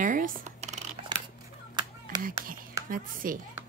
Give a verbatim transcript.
Okay, let's see.